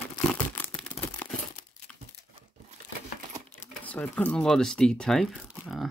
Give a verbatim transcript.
So putting a lot of sticky tape, uh,